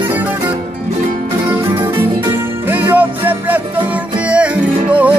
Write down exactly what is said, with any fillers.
Y yo siempre estoy durmiendo